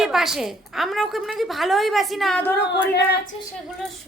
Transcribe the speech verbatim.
পাশে আমরা ওকে নাকি ভালোই বাসি না, আদরও করি না,